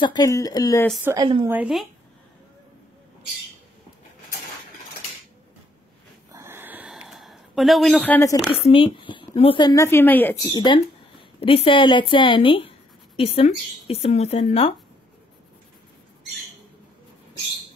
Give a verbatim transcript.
ننتقل للسؤال الموالي. ألون خانة الاسم المثنى فيما يأتي. إذن رسالتان اسم اسم مثنى،